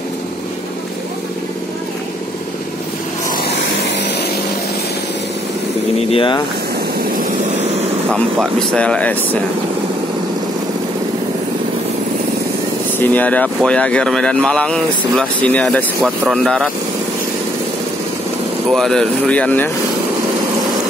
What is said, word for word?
Begini dia tampak bisa L S nya. Sini ada Voyager Medan Malang, sebelah sini ada Skuadron Darat. Tuh ada duriannya.